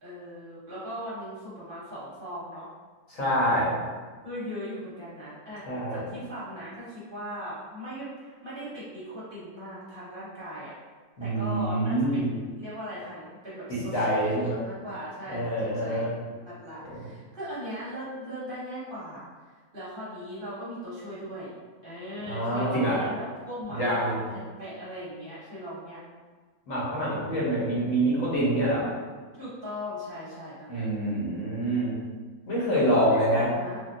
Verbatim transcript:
เออแล้วก็วันหนึ่งสุ่มประมาณสองซองเนาะใช่ก็เยอะอยู่เหมือนกันนะแต่ใช่จากที่ฟังนะก็คิดว่าไม่ไม่ได้ติดนิโคตินมากทางร่างกายอ่ะอืแต่ก็น่าจะเป็นมเรียกว่าอะไรทางเป็นแบบโซจิตใจเชียลใช่ไหม มากกว่าใช่เออทางจิตเออใจหลักๆก็อันเนี้ยเลิกเลิกได้ง่ายกว่าแล้วคราวนี้เราก็มีตัวช่วยด้วยเอออ๋อเคยลองจริงอ่ะยังแบบพวกหมากอย่างฝรั่งแผ่นแปะอะไรอย่างเงี้ยเคยลองยังหมากฝรั่งที่มันมีมีนิโคตินเนี่ยเหรอถูกต้องใช่ใช่นั่นอืแหละมไม่เคยลองเลยแฮะไม่แปลกนะ